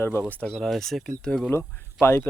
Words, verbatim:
ব্যবস্থা করা হয়েছে, কিন্তু এগুলো পাইপ